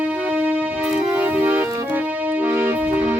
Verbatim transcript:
(no speech)